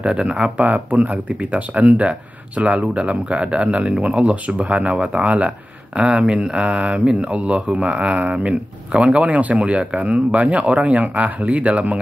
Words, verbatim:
dan apapun aktivitas Anda selalu dalam keadaan dan lindungan Allah Subhanahu wa taala. Amin amin Allahumma amin. Kawan-kawan yang saya muliakan, banyak orang yang ahli dalam